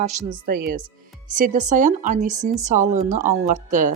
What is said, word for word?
karşınızdayız. Seda Sayan annesinin sağlığını anlattı.